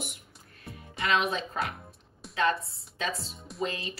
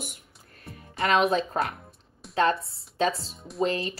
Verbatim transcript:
And I was like, crap, that's that's way